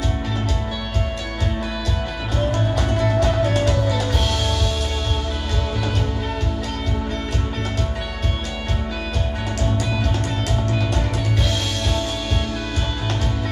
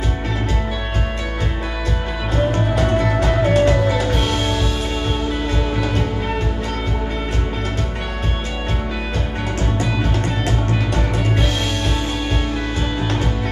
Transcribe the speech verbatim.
(no speech)